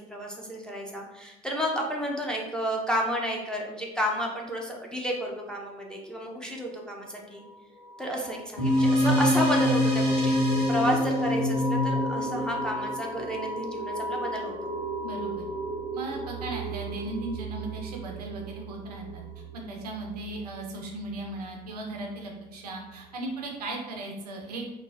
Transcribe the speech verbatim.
प्रवास नसेल करायचा, तर मग आपण म्हणतो ना एक अ, कामं नाही कर म्हणजे कामं आपण थोडंसं डिले करतो कामामध्ये किंवा मग उशीर होतो कामासाठी. तर असं एक सांगेन म्हणजे असं असा बदल होतो त्या गोष्टीत. प्रवास जर करायचा असला तर असा हा कामाचा ग दैनंदिन जीवनाचा आपला बदल होतो. बरोबर. मग बघा ना, त्या दैनंदिन जीवनामध्ये असे बदल वगैरे होत राहतात. मग त्याच्यामध्ये अ, सोशल मीडिया म्हणा किंवा घरातील अपेक्षा आणि पुढे काय करायचं हे